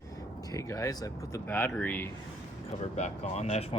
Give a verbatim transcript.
Okay guys, I put the battery cover back on. I just want